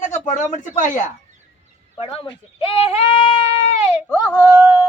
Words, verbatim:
પડવા મળશે પાયા પડવા મળશે એ હે ઓહો